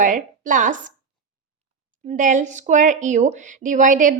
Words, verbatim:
square plus Dell square U divided